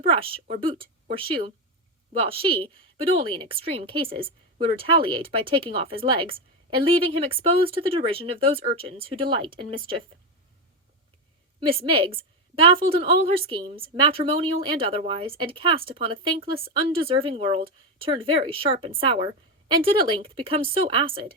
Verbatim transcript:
brush or boot or shoe, while she, but only in extreme cases, would retaliate by taking off his legs, and leaving him exposed to the derision of those urchins who delight in mischief. Miss Miggs, baffled in all her schemes, matrimonial and otherwise, and cast upon a thankless, undeserving world, turned very sharp and sour, and did at length become so acid